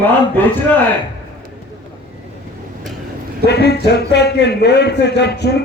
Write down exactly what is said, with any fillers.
काम बेचना है तो फिर जनता के नोट से जब चुन